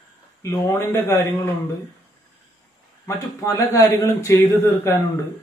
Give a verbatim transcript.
ലോണിന്റെ കാര്യങ്ങളുണ്ട്, മറ്റു പല കാര്യങ്ങളും ചെയ്തു തീർക്കാനുണ്ട്.